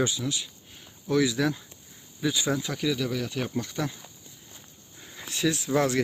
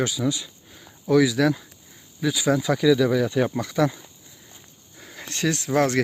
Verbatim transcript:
Biliyorsunuz. O yüzden lütfen fakir edebiyatı yapmaktan siz vazgeçin.